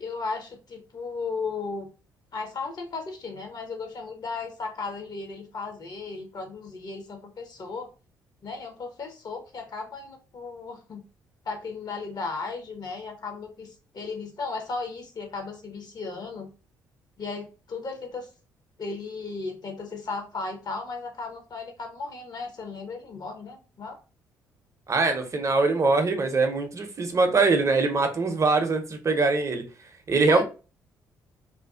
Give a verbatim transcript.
Eu acho, tipo. Aí só um tempo que eu assisti, né? Mas eu gostei muito das sacadas dele, ele fazer, ele produzir, ele ser um professor, né? É um professor que acaba indo por pra criminalidade, né? E acaba meio que ele diz, não, é só isso, e acaba se viciando. E aí tudo ele tenta, ele tenta se safar e tal, mas acaba, no final ele acaba morrendo, né? Você lembra? Ele morre, né? Não? Ah, é, no final ele morre, mas é muito difícil matar ele, né? Ele mata uns vários antes de pegarem ele. Ele, real-